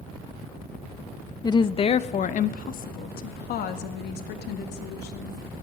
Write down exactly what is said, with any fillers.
It is therefore impossible to pause in these pretended solutions.